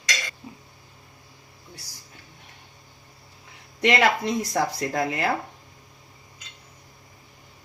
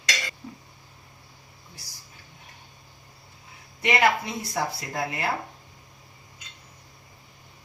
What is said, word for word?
तेल अपने हिसाब से डालें आप।